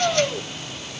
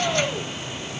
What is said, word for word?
(no speech)